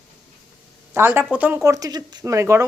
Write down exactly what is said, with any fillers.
তালটা প্রথম করতে মানে গরম